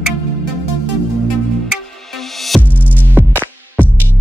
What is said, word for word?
(no speech)